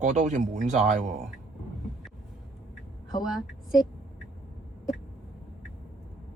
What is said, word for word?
個都好似滿晒喎。好啊，